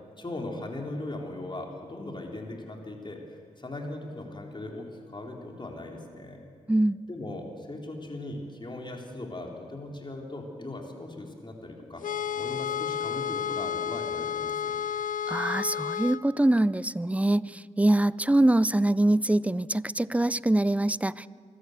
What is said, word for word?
蝶の羽の色や模様はほとんどが遺伝で決まっていて、さなぎの時の環境で大きく変わるってことはないですね。うん。でも、成長中に気温や湿度がとても違うと、色が少し薄くなったりとか、模様が少し変わるということがあるとは言われています。ああ、そういうことなんですね。いやー、蝶のさなぎについてめちゃくちゃ詳しくなりました。